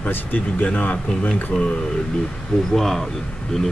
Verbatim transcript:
capacité du Ghana à convaincre le pouvoir de nos